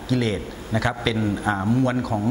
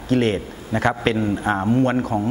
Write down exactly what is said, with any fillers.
กิเลสนะครับเป็นมวลของ